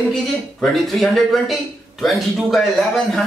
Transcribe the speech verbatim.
कीजिए, तेईस सौ बीस, बाईस का ग्यारह सौ